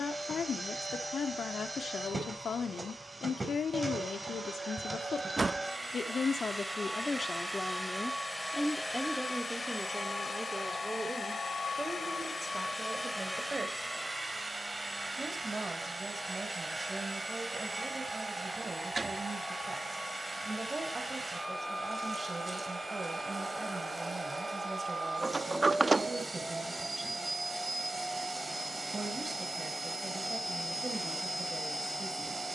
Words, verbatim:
about five minutes, the crab brought out the shell which had fallen in, and carried it away to a distance of a foot. It then saw the three other shells lying there, and evidently thinking that they might likewise roll in, buried them in its spot where it had made the first. Most moths rest motionless during the whole or greater part of the day before they move to rest, and the whole upper surface was often shaded and colored in an admirable manner, as Mister Wallace observed, with different detection. More useful character for detecting the affinities of the various species.